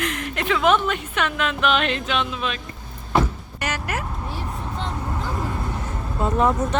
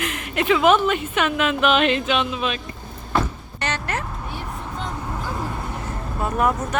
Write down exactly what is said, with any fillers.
Efe vallahi senden daha heyecanlı bak. Anne? Sultan burada mı? Vallahi burada.